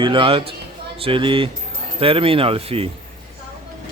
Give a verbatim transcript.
Bilet, czyli terminal fee.